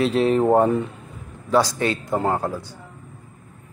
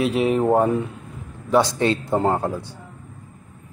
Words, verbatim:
J J one dash eight to mga kalods.